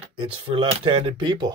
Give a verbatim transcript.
It's for left-handed people.